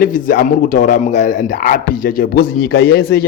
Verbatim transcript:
David amuri kutaura ndeapi chacho because nyika yese